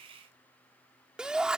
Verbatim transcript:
What?